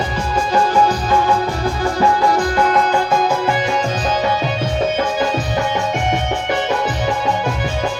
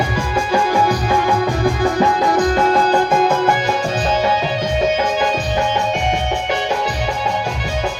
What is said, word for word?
(no speech)